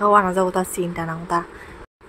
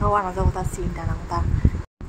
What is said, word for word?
kawan aja uta cinta nang ta